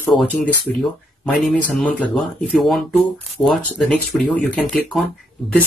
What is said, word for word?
for watching this video. My name is Hanumant Ladwa. If you want to watch the next video, you can click on this